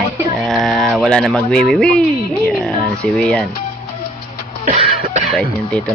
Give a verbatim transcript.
Uh, wala na magwiwiwi. Yan, si Wian. Bait yung tito